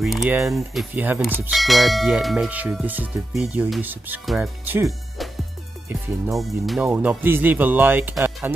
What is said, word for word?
And if you haven't subscribed yet, make sure this is the video you subscribe to. If you know, you know. Now please leave a like. Uh,